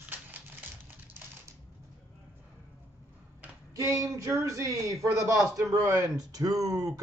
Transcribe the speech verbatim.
Game jersey for the Boston Bruins, two